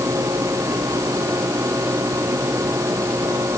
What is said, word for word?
(no speech)